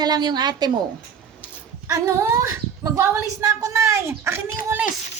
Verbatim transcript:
na lang yung ate mo. Ano? Magwawalis na ako, Nay. Akin na yung walis.